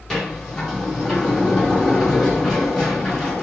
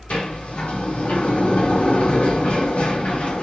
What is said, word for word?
(no speech)